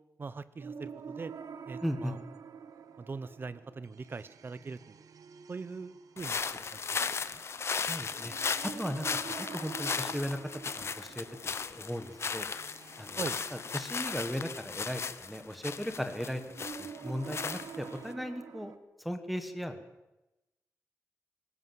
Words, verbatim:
まあ、はっきりさせることで、えっと、まあ、うんうん。ま、どんな世代の方にも理解していただけるという、そういう風にしてる感じなんですかね？そうですね。あとはなんかすごくほんとに年上の方とかに教えてて思うんですけど、あの、はい。ま、年が上だから偉いとかね、教えてるから偉いとかっていう問題じゃなくて、お互いにこう尊敬し合う。